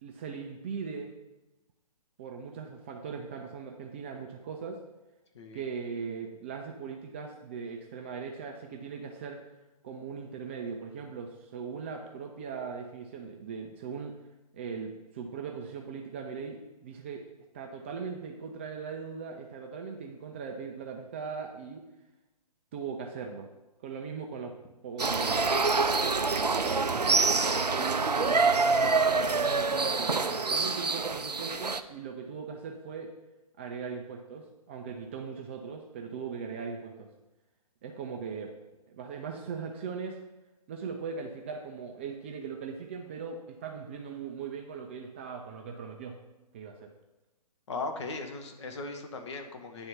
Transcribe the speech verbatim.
se le impide, por muchos factores que están pasando en Argentina, muchas cosas, sí. que lance políticas de extrema derecha, así que tiene que hacer como un intermedio. Por ejemplo, según la propia definición, de, de, según el, su propia posición política, Milei dice que está totalmente en contra de la deuda, está totalmente en contra de pedir plata prestada y tuvo que hacerlo. Con lo mismo con los... Y lo que tuvo que hacer fue agregar impuestos, aunque quitó muchos otros, pero tuvo que agregar impuestos. Es como que... en base a sus acciones, no se lo puede calificar como él quiere que lo califiquen, pero está cumpliendo muy, muy bien con lo que él estaba, con lo que él prometió que iba a hacer. Ah, ok, eso, es, eso he visto también, como que